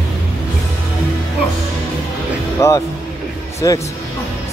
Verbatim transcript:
Five, six,